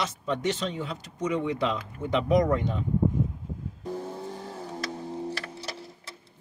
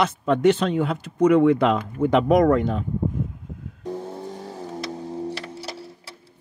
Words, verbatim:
but this one you have to put it with the with the ball right now.